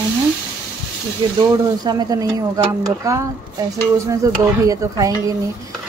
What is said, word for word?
क्योंकि दो डोसा में तो नहीं होगा हम लोग का, ऐसे उसमें से दो भैया तो खाएंगे नहीं।